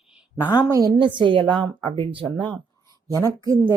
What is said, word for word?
நாம் என்ன செய்யலாம் அப்படின்னு சொன்னால், எனக்கு இந்த